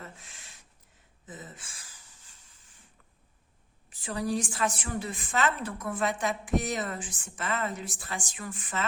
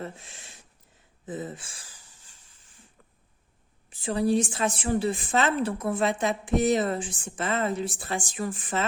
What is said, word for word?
euh, sur une illustration de femme. Donc on va taper, euh, je sais pas, illustration femme.